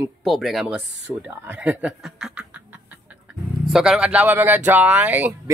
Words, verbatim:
Pobre nga mga suda. So karong adlaw mga Jai,